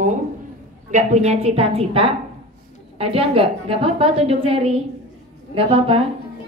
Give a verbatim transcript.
nggak punya cita-cita, ada nggak? Nggak apa-apa, tunjuk jari, nggak apa-apa.